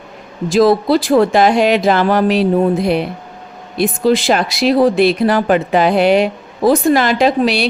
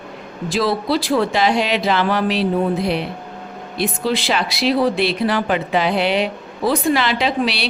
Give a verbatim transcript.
जो कुछ होता है ड्रामा में नूंद है, इसको साक्षी हो देखना पड़ता है। उस नाटक में